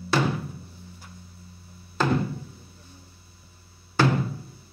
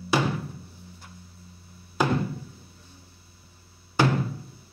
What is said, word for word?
(no speech)